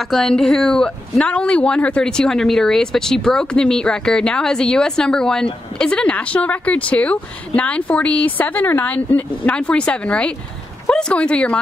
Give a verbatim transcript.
Jacqueline, who not only won her thirty-two hundred meter race, but she broke the meet record, now has a U S number one, is it a national record too? nine forty-seven or nine, nine forty-seven, right? What is going through your mind?